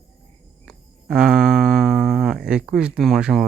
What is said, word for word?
একুশ দিন মনে সম্ভবত